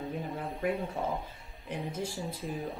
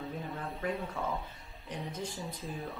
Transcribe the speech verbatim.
You know, rather Ravenclaw, in addition to